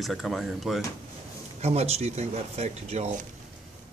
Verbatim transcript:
I come out here and play. How much do you think that affected y'all